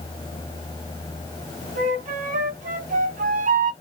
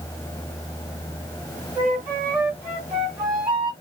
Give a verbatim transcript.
(no speech)